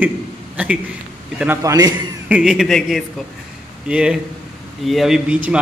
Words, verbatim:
इतना पानी ये देखिए इसको, ये ये अभी बीच में